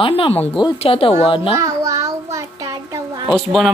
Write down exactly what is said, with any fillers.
Ana manggod, tiada wana. Usbo na